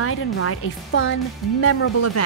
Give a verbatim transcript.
and write a fun, memorable event.